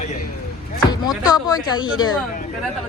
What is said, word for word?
Si motor pun cari dia.